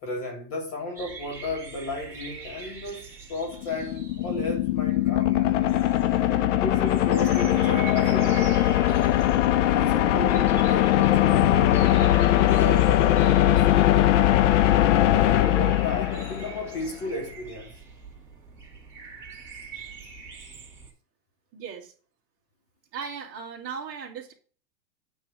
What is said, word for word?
present. The sound of water, the light wind, and the soft sand all helps mind calm. Usually close to nature, I listen to music or read books without thinking. Over time, it becomes a peaceful experience. Yes, I uh, now I understand